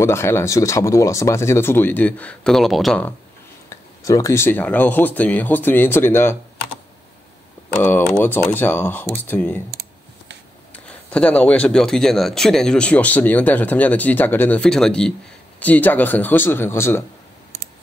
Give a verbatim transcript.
我的海缆修的差不多了， 四八三七的速度已经得到了保障啊，所以说可以试一下。然后 host 云 host 云这里呢，呃，我找一下啊 host 云，他家呢我也是比较推荐的，缺点就是需要实名，但是他们家的机器价格真的非常的低，机器价格很合适很合适的。